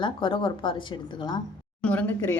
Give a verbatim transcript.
நல்லா கொர கொரப்பாக அரைச்சி எடுத்துக்கலாம். முருங்கைக்கீரை